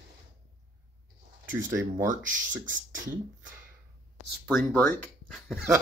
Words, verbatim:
Tuesday, March sixteenth, spring break.